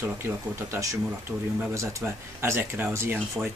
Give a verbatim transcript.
a kilakoltatási moratórium bevezetve ezekre az ilyenfajta